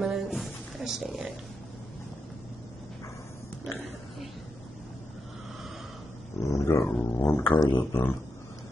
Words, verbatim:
من قشنگه. We got one card up then.